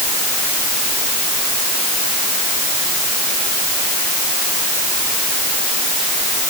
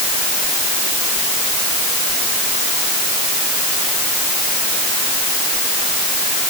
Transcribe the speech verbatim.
(no speech)